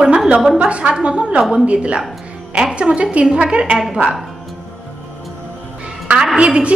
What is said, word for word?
পরিমাণ লবণ বা স্বাদ মতন লবণ দিয়ে দিলাম, এক চামচের তিন ভাগের এক ভাগ। আর দিয়ে দিচ্ছি